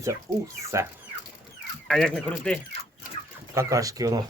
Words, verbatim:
Це усе. А як не крути, какашки воно